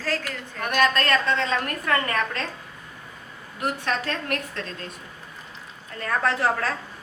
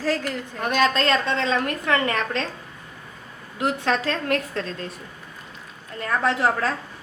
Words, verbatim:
થઈ ગયું છે. હવે આ તૈયાર કરેલા મિશ્રણને આપણે દૂધ સાથે મિક્સ કરી દઈશું અને આ બાજુ આપણા